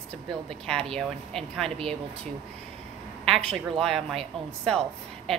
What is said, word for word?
to build the Catio and, and kind of be able to actually rely on my own self. And